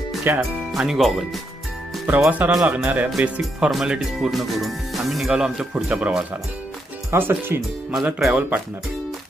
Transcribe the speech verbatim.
Cap आणि goggles. प्रवासाला लागणाऱ्या बेसिक फॉर्मॅलिटीज पूर्ण करून आम्ही निघालो आमच्या पुढच्या प्रवासाला. हा सचिन, माझा ट्रॅव्हल पार्टनर.